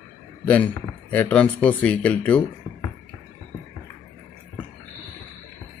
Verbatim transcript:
then A transpose equal to